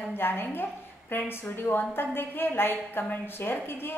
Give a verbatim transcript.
हम जानेंगे। Friends video अंत तक देखिए, लाइक कमेंट शेयर कीजिए।